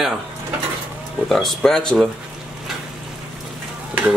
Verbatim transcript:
Now, with our spatula,